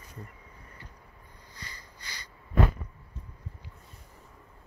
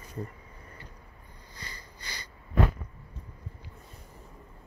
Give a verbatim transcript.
So.